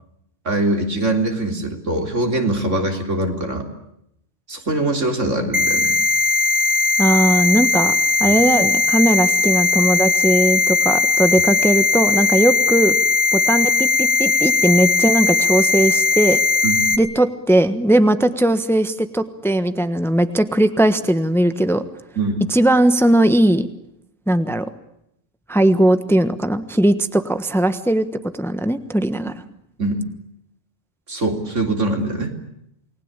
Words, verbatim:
ああいう一眼レフにすると表現の幅が広がるから、そこに面白さがあるんだよね。あー、なんか、あれだよね。カメラ好きな友達とかと出かけると、なんかよくボタンでピッピッピッピッってめっちゃなんか調整して、うん。で、撮って、で、また調整して撮って、みたいなのめっちゃ繰り返してるの見るけど、うん。一番そのいい、なんだろう、配合っていうのかな。比率とかを探してるってことなんだね。撮りながら。うん。そう、そういうことなんだよね。